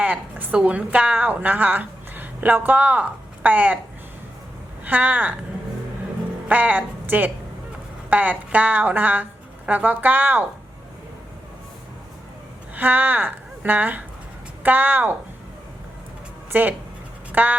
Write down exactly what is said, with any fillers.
แปดศูนย์เก้านะคะแล้วก็แปดห้าแปดเจ็ดแปดเก้านะคะแล้วก็เก้าห้านะเก้าเจ็ดเก้า